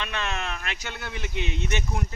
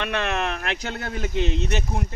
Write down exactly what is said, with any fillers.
అన్న యాక్చువల్ గా వీళ్ళకి ఇది ఎక్కువ ఉంటే